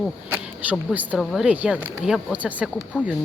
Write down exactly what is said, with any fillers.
Щоб швидко варити, я, я оце все купую.